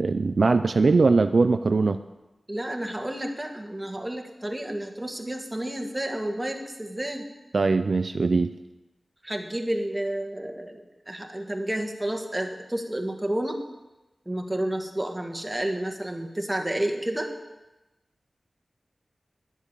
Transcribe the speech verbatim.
مع البشاميل ولا جوه المكرونه؟ لا انا هقول لك بقى، انا هقول لك الطريقه اللي هترص بيها الصينيه ازاي او البايركس ازاي. طيب ماشي قولي. هتجيب ال ه- انت مجهز خلاص، آه، تسلق المكرونه. المكرونه اسلقها مش اقل مثلا من تسع دقائق كده.